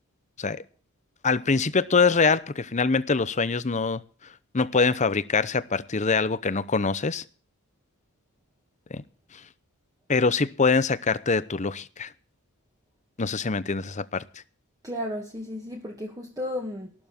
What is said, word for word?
O sea, al principio todo es real porque finalmente los sueños no, no pueden fabricarse a partir de algo que no conoces, ¿sí? Pero sí pueden sacarte de tu lógica. No sé si me entiendes esa parte. Claro, sí, sí, sí, porque justo... mm,